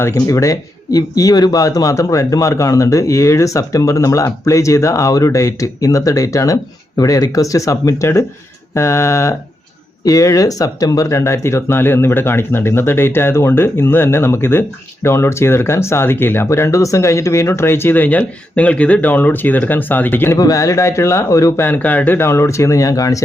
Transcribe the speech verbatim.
സാധിക്കും. ഇവിടെ ഈ ഒരു ഭാഗത്ത് മാത്രം റെഡ് മാർക്ക് കാണുന്നുണ്ട്. ഏഴ് സെപ്റ്റംബർ നമ്മൾ അപ്ലൈ ചെയ്ത ആ ഒരു ഡേറ്റ്, ഇന്നത്തെ ഡേറ്റാണ്. ഇവിടെ റിക്വസ്റ്റ് സബ്മിറ്റഡ് ഏഴ് സെപ്റ്റംബർ രണ്ടായിരത്തി ഇരുപത്തിനാല് എന്നിവിടെ കാണിക്കുന്നുണ്ട്. ഇന്നത്തെ ഡേറ്റ് ആയതുകൊണ്ട് ഇന്ന് തന്നെ നമുക്കിത് ഡൗൺലോഡ് ചെയ്തെടുക്കാൻ സാധിക്കില്ല. അപ്പോൾ രണ്ട് ദിവസം കഴിഞ്ഞിട്ട് വീണ്ടും ട്രൈ ചെയ്ത് കഴിഞ്ഞാൽ നിങ്ങൾക്കിത് ഡൗൺലോഡ് ചെയ്തെടുക്കാൻ സാധിക്കും. ഇപ്പോൾ വാലിഡ് ആയിട്ടുള്ള ഒരു പാൻ കാർഡ് ഡൗൺലോഡ് ചെയ്യുന്നത് ഞാൻ കാണിച്ചു